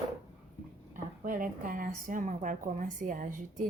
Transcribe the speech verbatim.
Apre let kanasyon, mwen pal komanse a ajoute